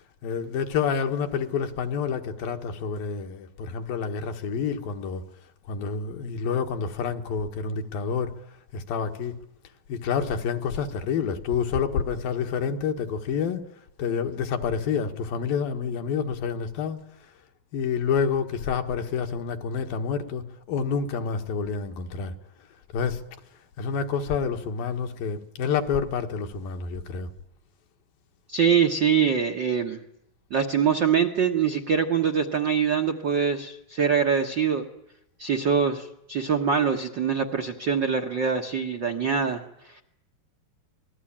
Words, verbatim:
Eh, de hecho, hay alguna película española que trata sobre, por ejemplo, la guerra civil, cuando, cuando, y luego cuando Franco, que era un dictador, estaba aquí. Y claro, se hacían cosas terribles. Tú solo por pensar diferente te cogían, te lle- desaparecías. Tu familia y amigos no sabían dónde estaban. Y luego quizás aparecías en una cuneta muerto o nunca más te volvían a encontrar. Entonces, es una cosa de los humanos que es la peor parte de los humanos, yo creo. Sí, sí, eh, eh, lastimosamente ni siquiera cuando te están ayudando puedes ser agradecido si sos, si sos malo, si tenés la percepción de la realidad así dañada.